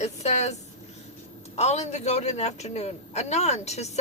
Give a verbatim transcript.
It says, all in the golden afternoon. Anon to